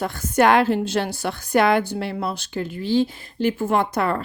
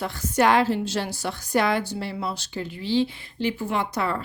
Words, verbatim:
sorcière, une jeune sorcière du même âge que lui, l'épouvanteur